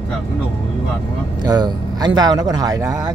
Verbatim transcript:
Dạ, nó nổ như vậy đúng không? Ờ, anh vào nó còn hỏi là